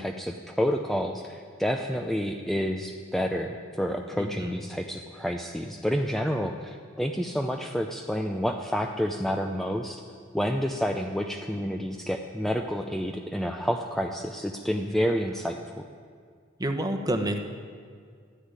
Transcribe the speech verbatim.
types of protocols definitely is better for approaching these types of crises. But in general, thank you so much for explaining what factors matter most when deciding which communities get medical aid in a health crisis. It's been very insightful. You're welcome, and